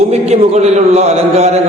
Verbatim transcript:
ഭൂമിക്ക് മുകളിലുള്ള അലങ്കാരങ്ങൾ